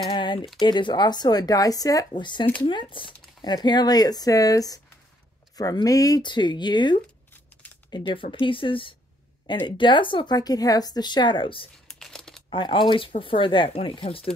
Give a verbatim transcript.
And it is also a die set with sentiments. And apparently it says, from me to you, in different pieces. And it does look like it has the shadows. I always prefer that when it comes to